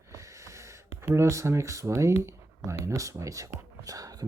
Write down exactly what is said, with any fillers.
플러스 삼 엑스 와이 마이너스 와이 제곱. 자, 그럼